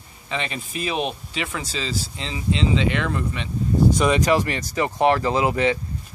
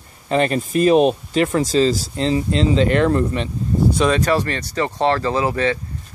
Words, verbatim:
and I can feel differences in, in the air movement. So that tells me it's still clogged a little bit.